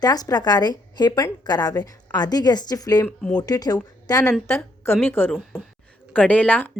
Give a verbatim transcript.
त्याच प्रकारे हे पण करावे। आधी गॅसची फ्लेम मोठी ठेवू, त्यानंतर कमी करू। कडेला